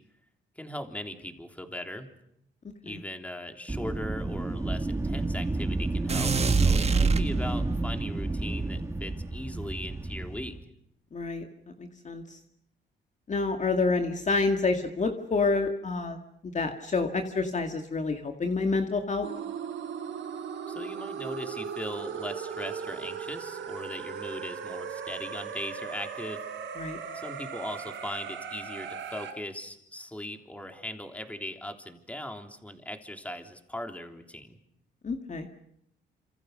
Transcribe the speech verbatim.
can help many people feel better. Okay. Even uh, shorter or less intense activity can help. So it might be about finding a routine that fits easily into your week. Right. That makes sense. Now, are there any signs I should look for uh, that show exercise is really helping my mental health? So you might notice you feel less stressed or anxious, or that your mood is more steady on days you're active. Right. Some people also find it's easier to focus, sleep, or handle everyday ups and downs when exercise is part of their routine. Okay.